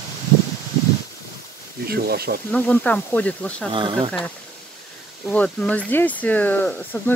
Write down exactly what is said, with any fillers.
Еще лошадка. Ну, вон там ходит лошадка ага. какая-то. Вот, но здесь, с одной